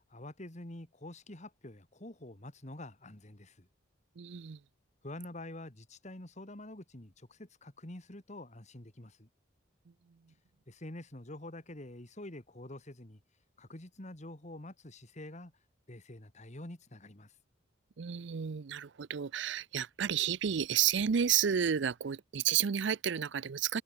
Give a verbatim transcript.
慌てずに公式発表や広報を待つのが安全です。うん。不安な場合は自治体の相談窓口に直接確認すると安心できます。うん。 エスエヌエス の情報だけで急いで行動せずに、確実な情報を待つ姿勢が冷静な対応につながります。うーん、なるほど。やっぱり日々 エスエヌエス がこう日常に入ってる中で難し